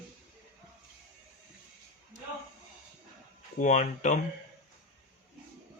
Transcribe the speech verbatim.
quantum